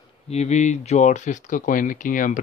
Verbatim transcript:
ये भी जॉर्ड फिफ्थ का कॉइन है, किंग एम्पर